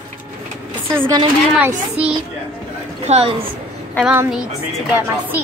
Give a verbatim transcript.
This is gonna be my seat because my mom needs to get my seat.